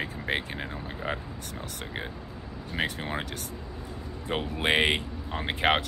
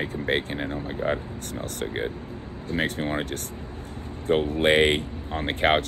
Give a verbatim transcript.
making bacon, and oh my god, it smells so good. It makes me want to just go lay on the couch